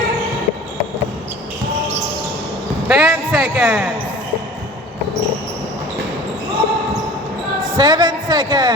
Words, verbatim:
ten seconds. seven seconds.